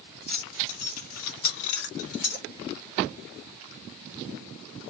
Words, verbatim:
(no speech)